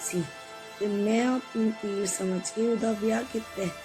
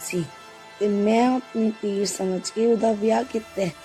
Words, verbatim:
ਸੀ ਤੇ ਮੈਂ ਆਪਣੀ ਧੀ ਸਮਝ ਕੇ ਉਹਦਾ ਵਿਆਹ ਕੀਤਾ।